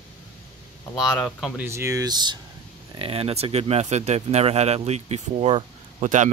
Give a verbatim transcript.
a lot of companies use, and it's a good method. They've never had a leak before with that method.